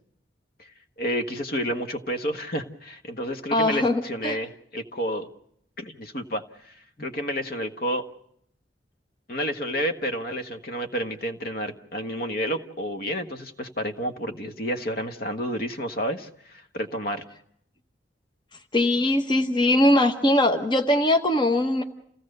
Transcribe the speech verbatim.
Eh, quise subirle mucho peso, entonces creo que me Ah, lesioné el codo. Disculpa, creo que me lesioné el codo. Una lesión leve, pero una lesión que no me permite entrenar al mismo nivel o, o bien. Entonces, pues paré como por diez días y ahora me está dando durísimo, ¿sabes? Retomar. sí, sí, sí, me imagino. Yo tenía como un mes